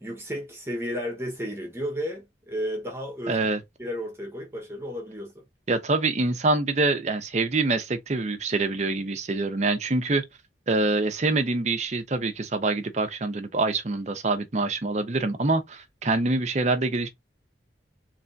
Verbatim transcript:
yüksek seviyelerde seyrediyor ve e, daha özgün Evet. şeyler ortaya koyup başarılı olabiliyorsun. Ya tabii insan bir de yani sevdiği meslekte bir yükselebiliyor gibi hissediyorum. Yani çünkü e, sevmediğim bir işi tabii ki sabah gidip akşam dönüp ay sonunda sabit maaşımı alabilirim ama kendimi bir şeylerde